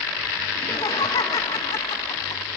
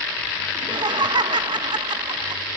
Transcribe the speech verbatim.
(no speech)